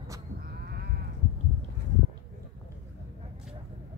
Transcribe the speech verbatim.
(no speech)